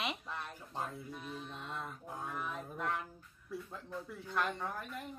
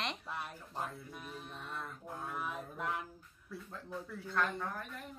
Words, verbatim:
bà bà bà bị bệnh ngồi bị khai nói đấy.